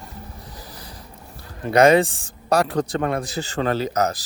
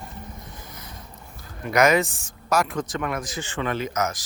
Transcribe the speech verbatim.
Guys, পাট হচ্ছে বাংলাদেশের সোনালী আঁশ।